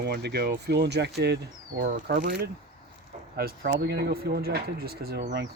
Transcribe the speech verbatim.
I wanted to go fuel injected or carbureted. I was probably going to go fuel injected just because it will run